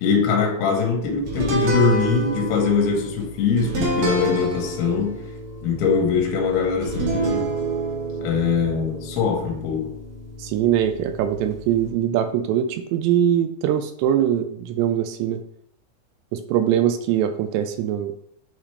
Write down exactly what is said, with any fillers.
E aí o cara quase não tem muito tempo de dormir, de fazer um exercício físico, de cuidar da alimentação. Então eu vejo que é uma galera assim que é, sofre um pouco. Sim, né? Que acaba tendo que lidar com todo tipo de transtorno, digamos assim, né? Os problemas que acontecem no,